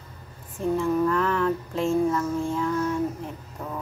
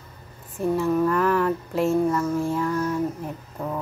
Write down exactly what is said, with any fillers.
Sinangag, plain lang yan. Ito.